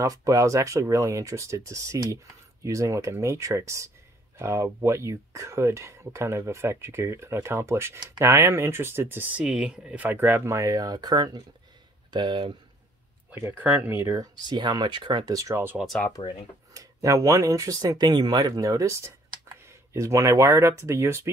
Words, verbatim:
But I was actually really interested to see, using like a matrix, uh, what you could, what kind of effect you could accomplish. Now I am interested to see if I grab my uh, current, the like a current meter, see how much current this draws while it's operating. Now one interesting thing you might have noticed is when I wired up to the U S B